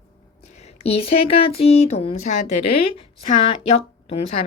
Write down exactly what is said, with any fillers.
이 세 가지 동사들을 사역 동사라고